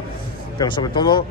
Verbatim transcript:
pero sobre todo